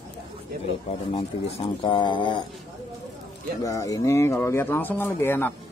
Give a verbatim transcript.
daripada nanti disangka enggak ini, kalau lihat langsung kan lebih enak.